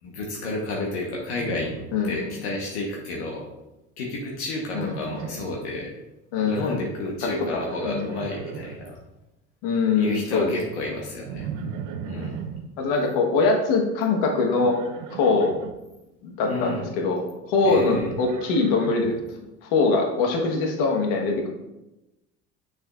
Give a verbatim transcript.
ぶつかる壁というか、海外で期待していくけど、結局中華とかもそうで、うん、日本で食う中華の方がうまいみたいな、うん、いう人は結構いますよね。うん、あとなんかこうおやつ感覚のフォーだったんですけど、フォーの大きい丼でフォーがお食事ですとみたいに出てくる。